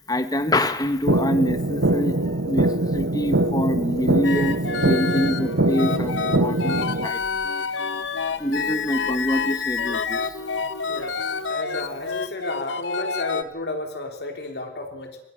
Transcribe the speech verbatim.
items into a necessary necessity for millions, changing the face of modern society. This is my point. What you say about this? Yeah, as uh, as we said, uh, automobiles have improved our society a lot of much.